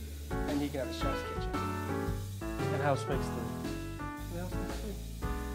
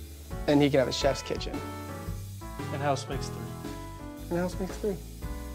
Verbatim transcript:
And he can have a chef's kitchen. And House makes three. And House makes three.